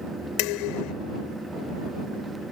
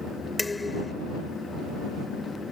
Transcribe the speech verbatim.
(no speech)